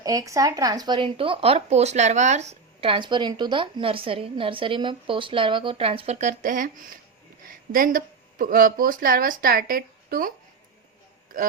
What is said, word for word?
eggs are transferred into और post larva are transferred into the nursery. nursery में post larva को transfer करते हैं. then the uh, post larva started to